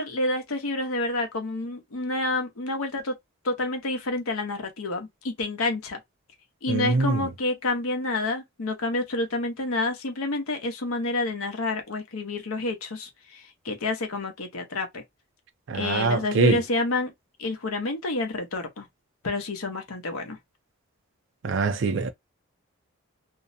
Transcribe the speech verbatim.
le da a estos libros de verdad como una, una vuelta to totalmente diferente a la narrativa y te engancha. Y no es como Mm. que cambia nada, no cambia absolutamente nada, simplemente es su manera de narrar o escribir los hechos que te hace como que te atrape. Eh, Ah, Los ok. dos libros se llaman El juramento y El retorno, pero sí son bastante buenos. Ah, sí, veo.